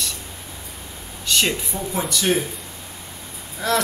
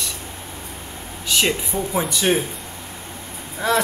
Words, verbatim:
Shit, four point two.